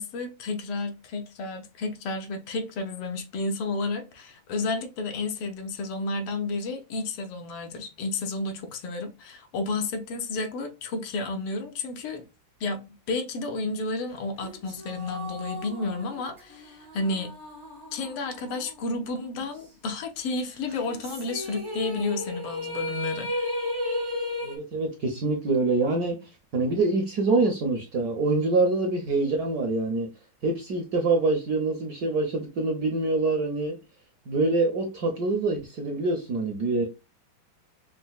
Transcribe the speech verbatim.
tekrar tekrar tekrar ve tekrar izlemiş bir insan olarak özellikle de en sevdiğim sezonlardan biri ilk sezonlardır. İlk sezonu da çok severim. O bahsettiğin sıcaklığı çok iyi anlıyorum. Çünkü ya belki de oyuncuların o atmosferinden dolayı bilmiyorum ama hani kendi arkadaş grubundan daha keyifli bir ortama bile sürükleyebiliyor seni bazı bölümleri. Evet, evet, kesinlikle öyle. Yani hani bir de ilk sezon ya sonuçta. Oyuncularda da bir heyecan var yani. Hepsi ilk defa başlıyor. Nasıl bir şey başladıklarını bilmiyorlar hani. Böyle o tatlılığı da hissedebiliyorsun hani bir